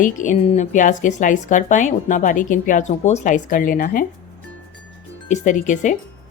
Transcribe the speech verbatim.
बारीक इन प्याज के स्लाइस कर पाएँ उतना बारीक इन प्याज़ों को स्लाइस कर लेना है, इस तरीके से।